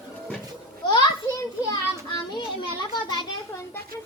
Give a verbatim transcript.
ও Cynthia আমি মেলা পদাইতে কোনটা